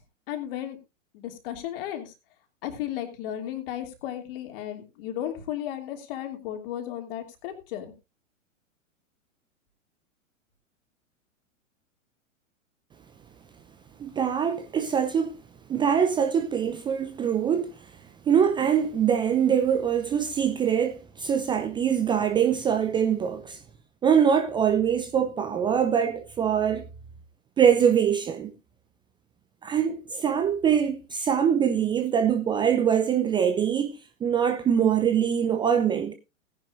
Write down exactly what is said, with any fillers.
And when discussion ends, I feel like learning dies quietly and you don't fully understand what was on that scripture. that is such a that is such a painful truth, you know. And then there were also secret societies guarding certain books, no, not always for power but for preservation. And some be- some believe that the world wasn't ready, not morally or mentally.